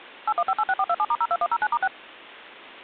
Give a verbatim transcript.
(no speech)